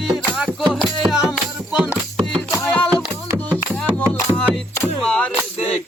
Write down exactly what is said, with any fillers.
রাখো হে আমার পনতি দয়াল বন্ধু শ্যামলাই তোমার দেখি